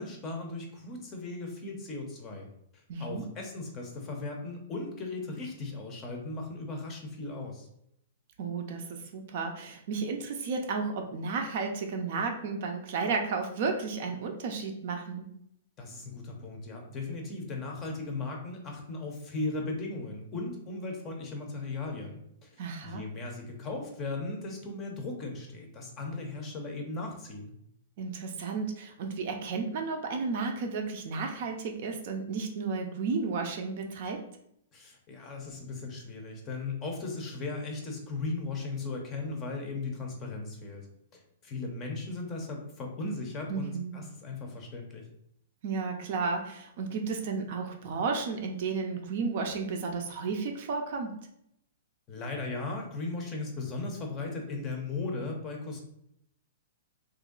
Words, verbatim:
sparen durch kurze Wege viel C O zwei. Mhm. Auch Essensreste verwerten und Geräte richtig ausschalten machen überraschend viel aus. Oh, das ist super. Mich interessiert auch, ob nachhaltige Marken beim Kleiderkauf wirklich einen Unterschied machen. Das ist ein guter Punkt, ja, definitiv, denn nachhaltige Marken achten auf faire Bedingungen und umweltfreundliche Materialien. Je Aha, mehr sie gekauft werden, desto mehr Druck entsteht, dass andere Hersteller eben nachziehen. interessant. Und wie erkennt man, ob eine Marke wirklich nachhaltig ist und nicht nur Greenwashing betreibt? Ja, das ist ein bisschen schwierig, denn oft ist es schwer, echtes Greenwashing zu erkennen, weil eben die Transparenz fehlt. Viele Menschen sind deshalb verunsichert und Mhm. das ist einfach verständlich. Ja, klar. Und gibt es denn auch Branchen, in denen Greenwashing besonders häufig vorkommt? Leider ja, Greenwashing ist besonders verbreitet in der Mode, bei Kos